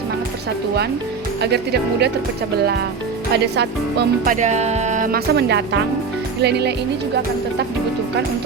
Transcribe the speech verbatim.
semangat persatuan agar tidak mudah terpecah belah. Pada saat um, pada masa mendatang, nilai-nilai ini juga akan tetap dibutuhkan untuk